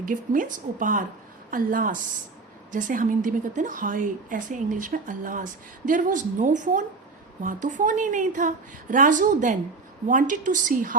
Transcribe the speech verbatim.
Gift means उपहार, अल्लास, जैसे हम हिंदी में कहते हैं ना हाय, ऐसे इंग्लिश में अल्लास। देयर वॉज नो फोन, वहाँ तो फोन ही नहीं था। Raju then wanted to see how